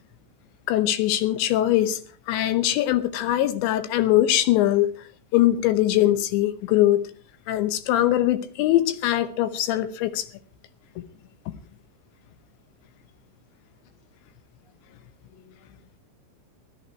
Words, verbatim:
conscious choice, and she empathized that emotional intelligence, growth, and stronger with each act of self-respect.